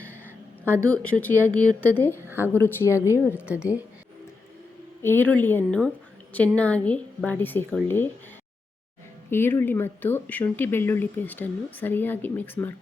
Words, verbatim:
ಅದು ಶುಚಿಯಾಗಿಯೂ ಇರ್ತದೆ ಹಾಗೂ ರುಚಿಯಾಗಿಯೂ ಇರ್ತದೆ. ಈರುಳ್ಳಿಯನ್ನು ಚೆನ್ನಾಗಿ ಬಾಡಿಸಿಕೊಳ್ಳಿ. ಈರುಳ್ಳಿ ಮತ್ತು ಶುಂಠಿ ಬೆಳ್ಳುಳ್ಳಿ ಪೇಸ್ಟನ್ನು ಸರಿಯಾಗಿ ಮಿಕ್ಸ್ ಮಾಡಿ